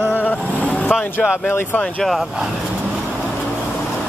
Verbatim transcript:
Uh, fine job, Melly, fine job.